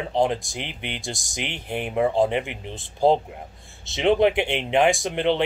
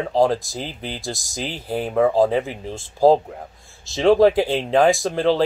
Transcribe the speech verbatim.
on the T V to see Hamer on every news program. She looked like a nice middle-aged